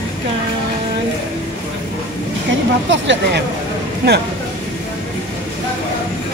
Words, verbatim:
Ikan. Ikan ni berapa sekejap tanya? Nah.